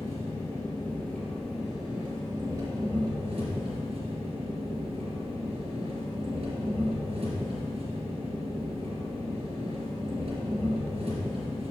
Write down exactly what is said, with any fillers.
(no speech)